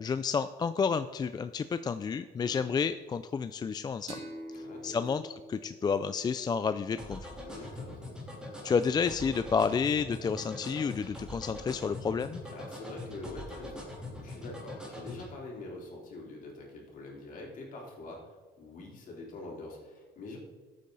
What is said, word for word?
Je me sens encore un petit un petit peu tendu, mais j'aimerais qu'on trouve une solution ensemble. Ça montre que tu peux avancer sans raviver le conflit. Tu as déjà essayé de parler de tes ressentis ou de de te concentrer sur le problème? Ah, c'est vrai que ouais, je suis d'accord. J'ai déjà parlé de mes ressentis au lieu d'attaquer le problème direct et parfois, oui, ça détend l'ambiance. Mais je